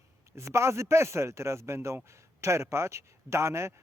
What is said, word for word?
z bazy PESEL teraz będą czerpać dane